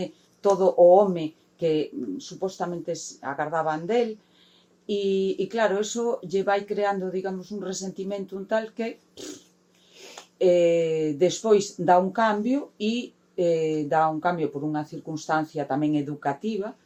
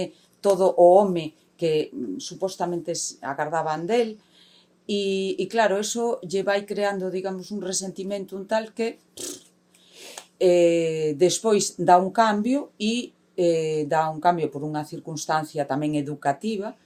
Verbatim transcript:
todo o home que supostamente agardaban del, e, e claro, eso lle vai creando, digamos, un resentimento un tal que eh, despois dá un cambio e eh, dá un cambio por unha circunstancia tamén educativa,